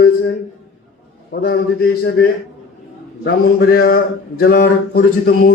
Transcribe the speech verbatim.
প্রধান অতিথি হিসেবে ব্রাহ্মণবাড়িয়া জেলার পরিচিত